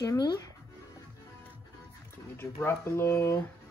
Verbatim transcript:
Jimmy. Jimmy Garoppolo.